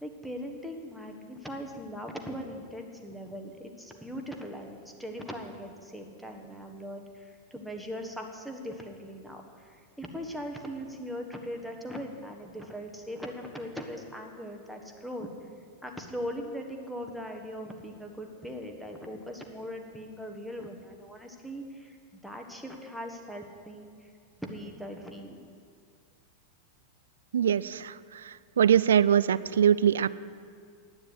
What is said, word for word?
Like parenting magnifies love to an intense level. It's beautiful and it's terrifying at the same time. I have learned to measure success differently now. If my child feels here today, that's a win. And if they felt safe enough to express anger, that's growth. I'm slowly letting go of the idea of being a good parent. I focus more on being a real one. And honestly, that shift has helped me breathe, I feel. Yes, what you said was absolutely up